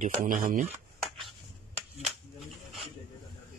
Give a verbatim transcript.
telephone है हमें